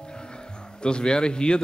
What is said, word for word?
Das wäre hier